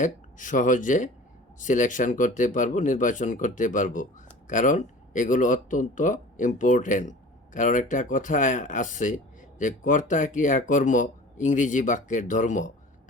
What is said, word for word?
সহজে সিলেকশন করতে পারবো, নির্বাচন করতে পারবো, কারণ এগুলো অত্যন্ত ইম্পর্টেন্ট। কারণ একটা কথা আছে যে কর্তা ক্রিয়া কর্ম ইংরেজি বাক্যের ধর্ম।